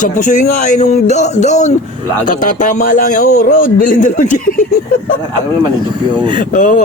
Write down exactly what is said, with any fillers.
Sa pusoy nga, eh, nung do doon, tatatama lang, oh, road, bilhin dalawang king. Alam mo naman, yung